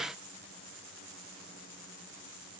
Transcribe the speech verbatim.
(no speech)